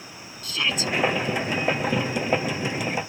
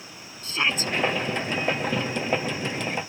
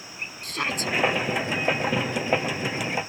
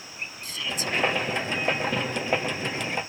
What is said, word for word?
Shit!